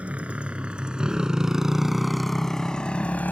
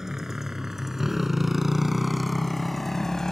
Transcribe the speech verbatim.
(no speech)